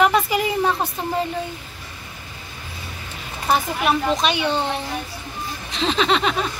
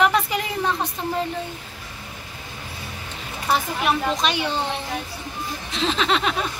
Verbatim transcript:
Tapos kayo yung mga customer, Loy. Pasok lang po kayo.